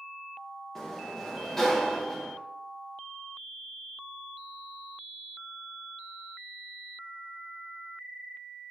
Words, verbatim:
(no speech)